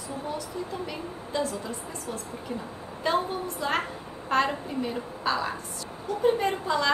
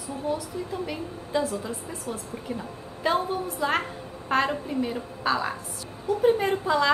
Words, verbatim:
o rosto e também das outras pessoas, por que não? Então vamos lá para o primeiro palácio. O primeiro palácio